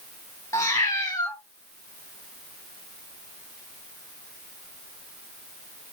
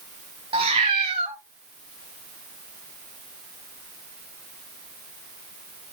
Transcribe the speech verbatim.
(no speech)